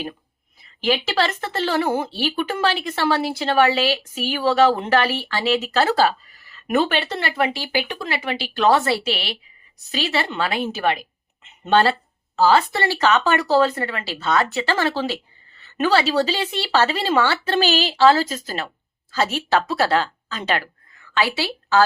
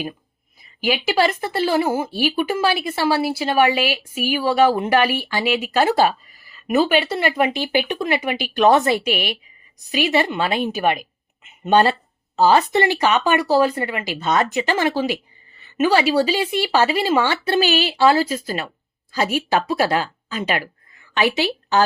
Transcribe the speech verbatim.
ఎట్టి పరిస్థితుల్లోనూ ఈ కుటుంబానికి సంబంధించిన వాళ్లే సీఈఓగా ఉండాలి అనేది కనుక నువ్వు పెడుతున్నటువంటి పెట్టుకున్నటువంటి క్లాజ్ అయితే శ్రీధర్ మన ఇంటివాడే. మన ఆస్తులని కాపాడుకోవాల్సినటువంటి బాధ్యత మనకుంది. నువ్వు అది వదిలేసి పదవిని మాత్రమే ఆలోచిస్తున్నావు, అది తప్పు కదా అంటాడు. అయితే